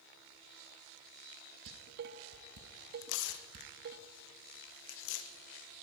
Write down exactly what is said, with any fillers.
(no speech)